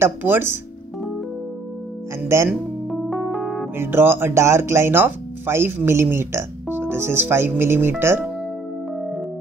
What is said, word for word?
upwards, and then we'll draw a dark line of five millimeter. So this is five millimeter.